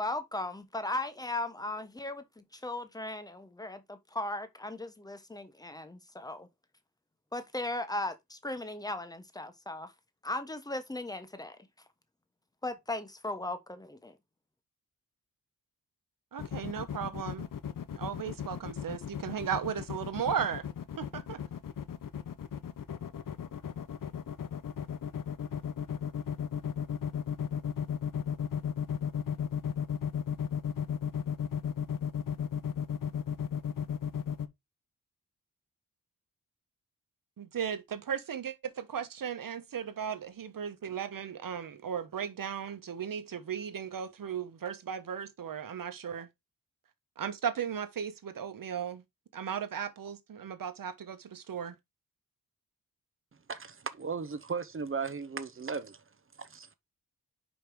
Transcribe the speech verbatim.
welcome. But I am uh, here with the children, and we're at the park. I'm just listening in. So, but they're uh, screaming and yelling and stuff. So I'm just listening in today. But thanks for welcoming me. Okay, no problem. Always welcome, sis. You can hang out with us a little more. Did the person get the question answered about Hebrews eleven um, or breakdown? Do we need to read and go through verse by verse, or I'm not sure? I'm stuffing my face with oatmeal. I'm out of apples. I'm about to have to go to the store. What was the question about Hebrews eleven?